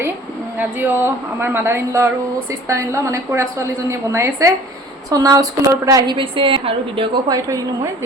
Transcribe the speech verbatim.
আজিও আমাৰ mother in law আৰু সিস্টাৰ in law মানে খুৰা ছোৱালীজনীয়ে বনাই আছে সোনা স্কুলৰ পৰা আহি পাইছে আৰু ভিডিঅ'কো খুৱাই থৈ দিলোঁ মই